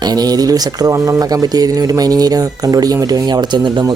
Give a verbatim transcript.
അതിന് ഏതെങ്കിലും ഒരു സെക്ടർ വൺ ഉണ്ടാക്കാൻ പറ്റിയ ഏതെങ്കിലും ഒരു മൈനിങ് ഏരിയ കണ്ടുപിടിക്കാൻ പറ്റുമെങ്കിൽ അവിടെ ചെന്നിട്ട് നമുക്ക്